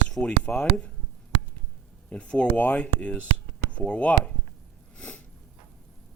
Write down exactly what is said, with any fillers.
is forty-five, and four y is four y.